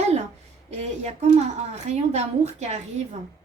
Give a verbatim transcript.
Il y a comme un, un rayon d'amour qui arrive.